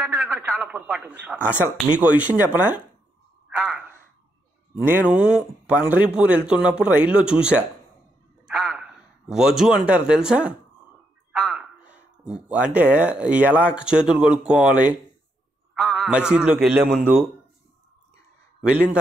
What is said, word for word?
దగ్గర చాలా పొరపాటు ఉంది సార్. అసలు మీకు ఒక విషయం చెప్పనా, నేను పండ్రీపూర్ వెళ్తున్నప్పుడు రైల్లో చూసా, వజు అంటారు తెలుసా, అంటే ఎలా చేతులు కడుక్కోవాలి మసీదులోకి వెళ్ళే ముందు, వెళ్ళిన